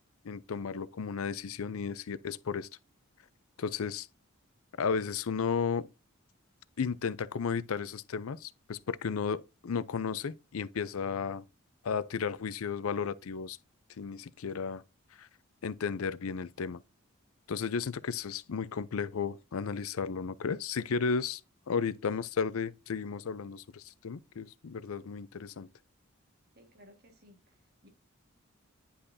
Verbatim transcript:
en tomarlo como una decisión y decir, es por esto. Entonces, a veces uno intenta como evitar esos temas, pues porque uno no conoce y empieza a, a tirar juicios valorativos sin ni siquiera entender bien el tema. Entonces yo siento que eso es muy complejo analizarlo, ¿no crees? Si quieres, ahorita más tarde seguimos hablando sobre este tema, que es verdad muy interesante. Sí, claro que sí.